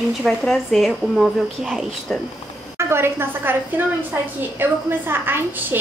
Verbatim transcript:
A gente vai trazer o móvel que resta. Agora que nossa cara finalmente tá aqui, eu vou começar a encher